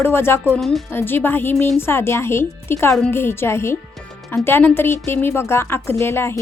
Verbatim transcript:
वजा करून जी बाही मेन साधी आहे ती काढून घ्यायची आहे आणि त्यानंतर इथे मी बघा आखलेलं आहे